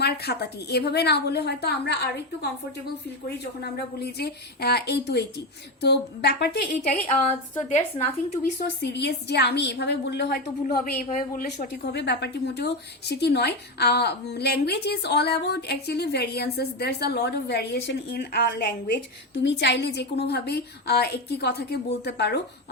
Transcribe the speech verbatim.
আমার খাতাটি এভাবে না বলে হয়তো আমরা আরো একটু কমফোর্টেবল ফিল করি যখন আমরা বলি যে এই তো এইটি। তো ব্যাপারটা এইটাই। So there's nothing to B so serious যে আমি এভাবে বললে হয়তো ভুল হবে, এভাবে বললে সঠিক হবে, ব্যাপারটি মোটেও সেটি নয়। Language is all about actually ভ্যারিয়েন্সেস। There's a lot of variation in language. তুমি চাইলে যে কোনোভাবেই একটি কথাকে বলতে পারো।